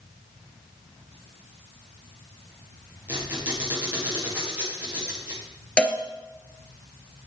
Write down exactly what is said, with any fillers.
(no speech)